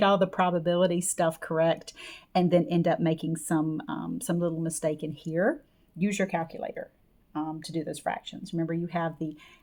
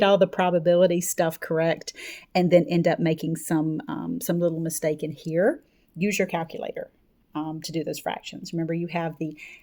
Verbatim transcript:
all the probability stuff correct and then end up making some um, some little mistake in here, use your calculator um, to do those fractions. Remember, you have the